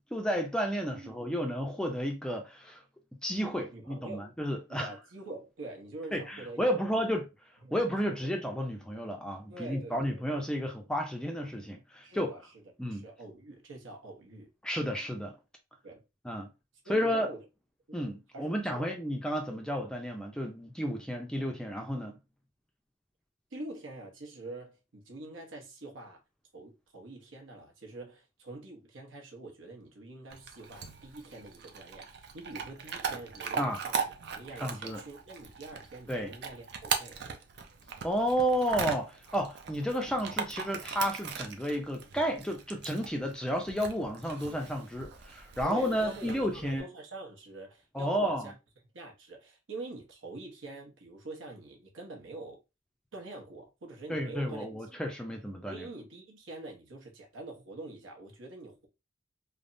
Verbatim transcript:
就在锻炼的时候又能获得一个机会，你懂吗？就是机会，对你就是对，我也不是说就我也不是就直接找到女朋友了啊，毕竟找女朋友是一个很花时间的事情，就是的，嗯，是偶遇，这叫偶遇，是的，是的，对，嗯，所以说，嗯，我们讲回你刚刚怎么教我锻炼嘛，就第五天、第六天，然后呢？第六天呀、啊，其实你就应该在细化头头一天的了。其实从第五天开始，我觉得你就应该细化第一天的一个锻炼。你比如说第一天你练上肢，练前胸，那你第二天你就应该练后背。哦哦，你这个上肢其实它是整个一个概，就就整体的，只要是腰部往上都算上肢。然后呢，第六天都算上肢，哦，下肢，因为你头一天，比如说像你，你根本没有锻炼过，或者是你没有锻炼过，对对，我我确实没怎么锻炼。因为你第一天呢，你就是简单的活动一下，我觉得你